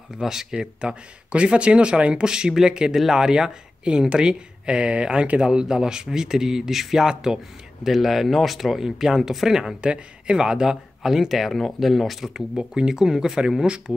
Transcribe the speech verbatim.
vaschetta. Così facendo sarà impossibile che dell'aria entri eh, anche dal, dalla vite di, di sfiato del nostro impianto frenante e vada all'interno del nostro tubo, quindi comunque faremo uno spurto